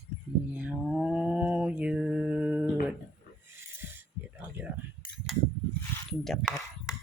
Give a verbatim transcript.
เหนียวยืดเดี๋ยวเราจะกินจับพัด